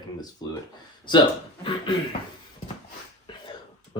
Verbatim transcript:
This fluid. So